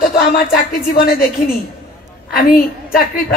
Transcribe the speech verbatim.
তো আমার চাকরি জীবনে দেখিনি। আমি চাকরি